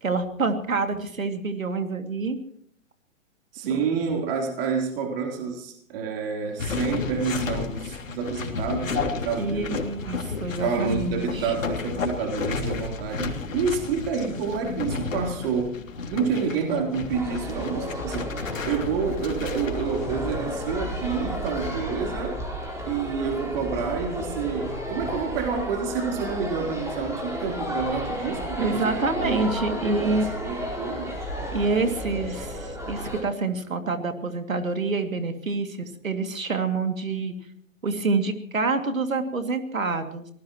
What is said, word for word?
aquela pancada de seis bilhões ali. Sim, as, as cobranças é, sem permissão dos apresentados, os alunos debitados, me explica aí, como é que isso passou? Não tinha ninguém para me pedir isso, não. Eu vou, eu, eu, eu, eu gerencio aqui, tal coisa, e eu vou cobrar, e você... Como é que eu vou pegar uma coisa se a pessoa não me deu a permissão? Não tinha que ter um problema disso? Exatamente, e, e esses... Isso que está sendo descontado da aposentadoria e benefícios, eles chamam de os sindicatos dos aposentados.